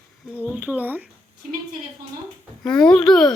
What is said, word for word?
Ne oldu lan? Kimin telefonu? Ne oldu?